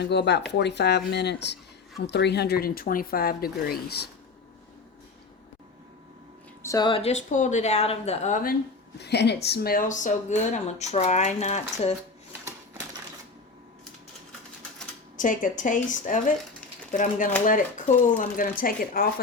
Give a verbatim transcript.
I'm going to go about forty-five minutes on three hundred twenty-five degrees. So I just pulled it out of the oven and it smells so good. I'm going to try not to take a taste of it, but I'm going to let it cool. I'm going to take it off of